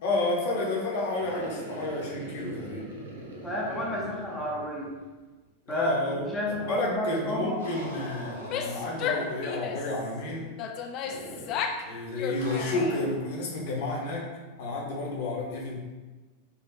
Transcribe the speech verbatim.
اه فرق الفرق حوالي حاجه سبعمية وعشرين كيلو تقريبا. فهي كمان ما يسخن العربية. اه فمش هيسخن بالك ممكن mister Venus. That's a nice sack you're wearing. الناس متجمعه هناك، انا عندي برضه بعربيات ايفن